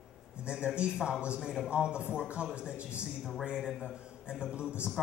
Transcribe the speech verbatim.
And then their ephod was made of all the four colors that you see, the red and the, and the blue, the scarlet.